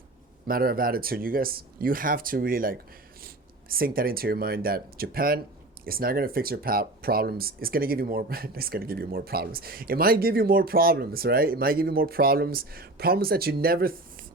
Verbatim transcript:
matter of attitude. You guys, you have to really like sink that into your mind that Japan is not going to fix your problems. It's going to give you more, it's going to give you more problems. It might give you more problems, right? It might give you more problems, problems that you never th-